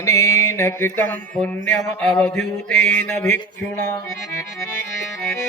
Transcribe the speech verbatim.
कृतं पुण्यम अवधूतेन भिक्षुणा